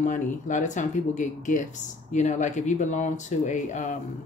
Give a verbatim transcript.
money. A lot of times people get gifts, you know, like if you belong to a um